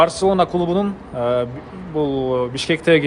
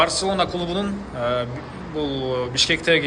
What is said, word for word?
Barcelona klubunun bu Bişkek'te